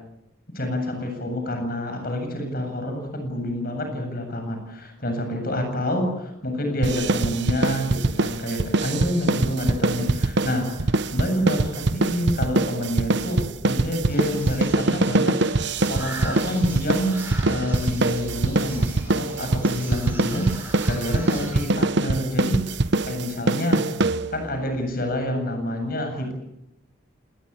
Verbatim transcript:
jangan sampai FOMO karena apalagi cerita horor itu kan booming banget ya belakangan. Jangan sampai itu, atau mungkin diajak temennya kayak ayo dong ada temen. Nah, Mbak juga pastiin kalau temennya itu dia dia cari sama orang-orang yang uh, dibayar dulu atau bilang dulu karena mau dipakai. Jadi kayak misalnya kan ada gejala yang namanya hip